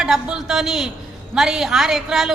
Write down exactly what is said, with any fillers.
డబ్బులతోని మరి ఆరు ఎకరాలు